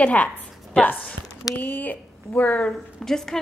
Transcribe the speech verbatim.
It has. But yes. we were just kind